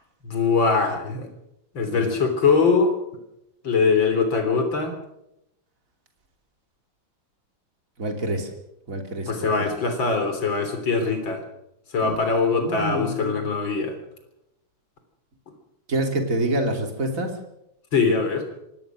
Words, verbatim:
Buah. Es del Chocó. Le debe el gota a gota. ¿Cuál crees? ¿Cuál crees? Pues se ¿Cuál va crees? desplazado, se va de su tierrita. Se va para Bogotá a buscar una nueva vida. ¿Quieres que te diga las respuestas? Sí, a ver.